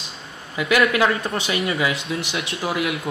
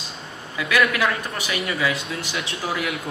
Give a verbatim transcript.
Okay, pero pinakita ko sa inyo guys, dun sa tutorial ko,